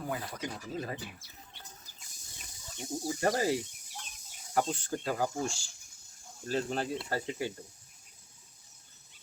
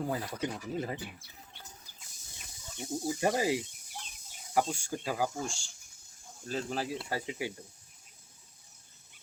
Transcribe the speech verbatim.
ময়না পাখি মতো নীল হয় উঠতে হবে হাপুস করতে হবে হাপুস লেজ গুনাকে সাইজ করে কেটে দেবো